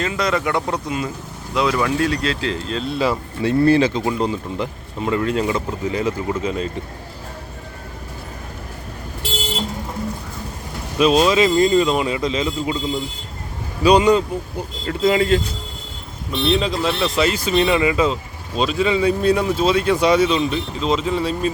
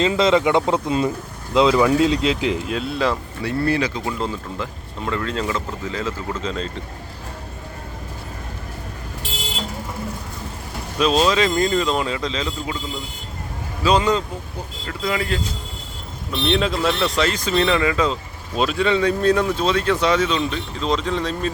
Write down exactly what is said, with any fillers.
നീണ്ടകര കടപ്പുറത്ത് നിന്ന് ഇതാ ഒരു വണ്ടിയിൽ കയറ്റി എല്ലാം നെയ്മീനൊക്കെ കൊണ്ടുവന്നിട്ടുണ്ട് നമ്മുടെ വിഴിഞ്ഞം കടപ്പുറത്ത് ലേലത്തിൽ കൊടുക്കാനായിട്ട്. ഇത് ഓരോ മീൻ വീതമാണ് കേട്ടോ ലേലത്തിൽ കൊടുക്കുന്നത്. ഇത് ഒന്ന് എടുത്തു കാണിക്കേ. മീനൊക്കെ നല്ല സൈസ് മീനാണ് കേട്ടോ. ഒറിജിനൽ നെയ്മീനെന്ന് ചോദിക്കാൻ സാധ്യത ഉണ്ട്. ഇത് ഒറിജിനൽ നെയ്മീൻ